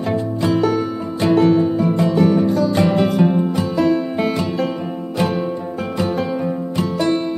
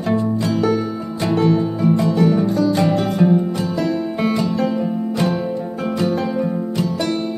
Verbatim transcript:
(no speech)